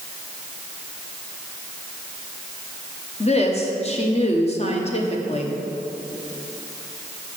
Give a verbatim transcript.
This she knew scientifically.